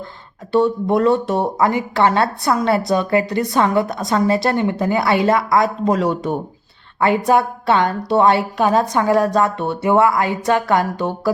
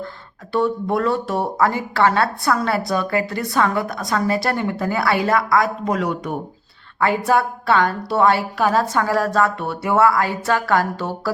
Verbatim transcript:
तो बोलवतो आणि कानात सांगण्याचं काहीतरी सांगत सांगण्याच्या निमित्ताने आईला आत बोलवतो. आईचा कान तो आई कानात सांगायला जातो तेव्हा आईचा कान तो